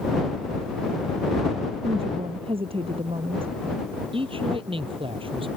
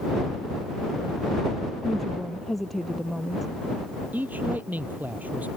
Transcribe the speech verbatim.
Interval hesitated a moment. Each lightning flash was